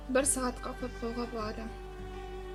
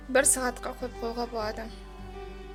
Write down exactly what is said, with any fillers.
bir soatga qo'yib qo'yga bo'ladi.